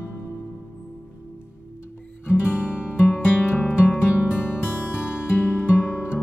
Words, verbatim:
(no speech)